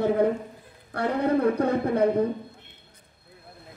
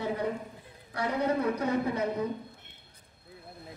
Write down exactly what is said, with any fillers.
அனைவரும் ஒத்துழைப்பு நல்கி